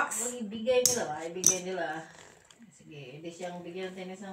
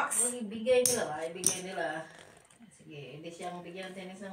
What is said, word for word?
Ibigay nila ba? Ibigay nila. Sige, hindi siyang bigyan tayo sa